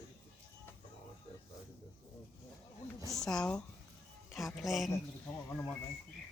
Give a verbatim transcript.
เสาขาแพลง